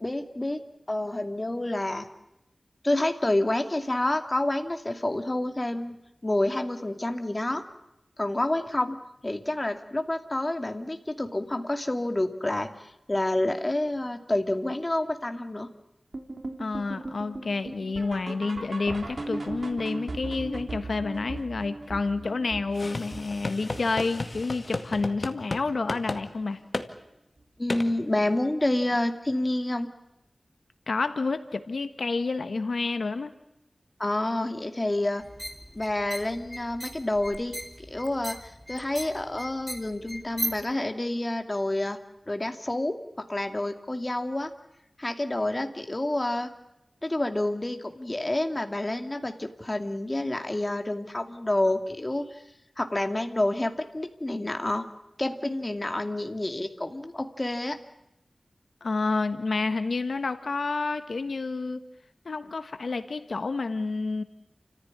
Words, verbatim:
Biết, biết, ờ, hình như là tôi thấy tùy quán hay sao á, có quán nó sẽ phụ thu thêm mười hai mươi phần trăm gì đó. Còn có quán không thì chắc là lúc đó tới bạn biết, chứ tôi cũng không có sure được là là lễ ờ, tùy từng quán nó có tăng không nữa. Ờ, ok, vậy ngoài đi chợ đêm chắc tôi cũng đi mấy cái quán cà phê bà nói. Rồi còn chỗ nào mà đi chơi kiểu như chụp hình sống ảo đồ ở Đà Lạt không bà? Ừm, bà muốn đi ờ, thiên nhiên không? Có, tôi thích chụp với cây với lại hoa đồ lắm á. Ờ, vậy thì ờ, bà lên ờ, mấy cái đồi đi, kiểu ờ, tôi thấy ở gần trung tâm bà có thể đi ờ, đồi ờ, đồi Đá Phú hoặc là đồi Cô Dâu á. Hai cái đồi đó kiểu ờ, nói chung là đường đi cũng dễ, mà bà lên đó bà chụp hình với lại ờ, rừng thông đồ kiểu, hoặc là mang đồ theo picnic này nọ, camping này nọ nhẹ nhẹ cũng ok á. Ờ, mà hình như nó đâu có kiểu như nó không có phải là cái chỗ mà